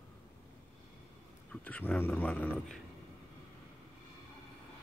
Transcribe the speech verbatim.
Tutto sbagliando normalne nogi.